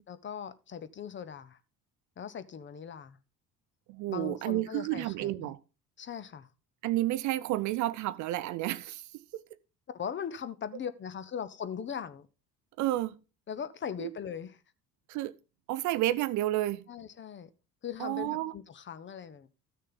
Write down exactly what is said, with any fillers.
แล้วก็ใส่เบกกิงโซดา แล้วก็ใส่กลิ่นวานิลลา โอ้โฮ บางคอันนี้ก็คือทจะใส่ำไเอข่ งเหรอ? ใช่ค่ะ อันนี้ไม่ใช่คนไม่ชอบทำแล้วแหละอันเนี้ย แต่ว่ามันทำแป๊บเดียวนะคะ คือเราคนทุกอย่าง เออ แล้วก็ใส่เวฟไปเลย คือ อ๋อ ใส่เวฟอย่างเดียวเลย ใช่ ๆ คือทอ๋อ ำเป็นแบบทำต่อครั้ง อะไรแบบ